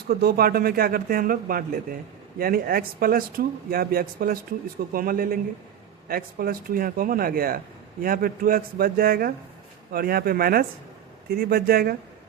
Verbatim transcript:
इसको दो पार्टों में क्या करते हैं हम लोग बांट लेते हैं, यानी x प्लस टू, यहाँ पे x प्लस टू, इसको कॉमन ले लेंगे, x प्लस टू यहाँ कॉमन आ गया, यहाँ पे टू एक्स बच जाएगा और यहाँ पे माइनस थ्री बच जाएगा।